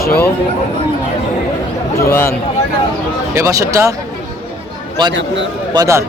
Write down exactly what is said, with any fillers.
জোয়ান এ বাসারটা কয় দাঁত?